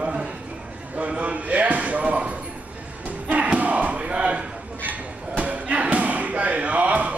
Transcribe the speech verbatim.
Doon, yes, oo. Oo, may God. Hindi tayo, oo.